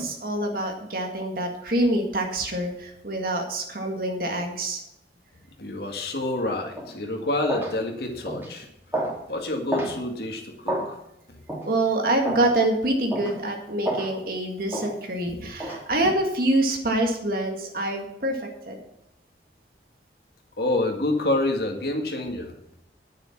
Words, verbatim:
It's all about getting that creamy texture without scrambling the eggs. You are so right. It requires a delicate touch. What's your go to dish to cook? Well, I've gotten pretty good at making a decent curry. I have a few spice blends I've perfected. Oh, a good curry is a game changer.